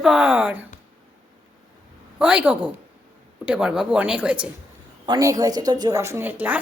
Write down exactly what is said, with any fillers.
পর ওই গগো উঠে পড় বাবু, অনেক হয়েছে অনেক হয়েছে তোর যোগাসনের ক্লাস,